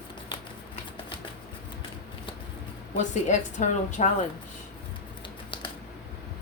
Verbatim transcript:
What's the external challenge?